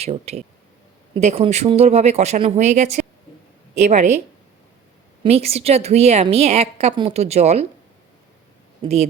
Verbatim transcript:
ওঠে। দেখুন সুন্দরভাবে কষানো হয়ে গেছে। এবারে মিক্সিটা ধুয়ে আমি এক কাপ মতো জল দিয়ে